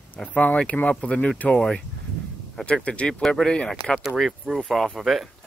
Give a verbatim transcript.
I finally came up with a new toy. I took the Jeep Liberty and I cut the roof off of it.